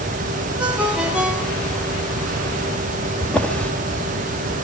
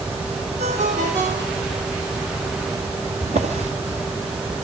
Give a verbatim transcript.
(no speech)